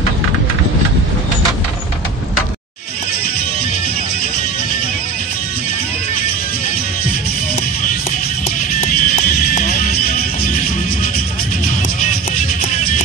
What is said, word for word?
(no speech)